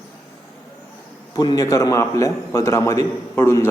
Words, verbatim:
पुण्यकर्म आपल्या पदरामध्ये पडून जातं.